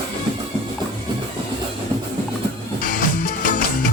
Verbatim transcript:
(no speech)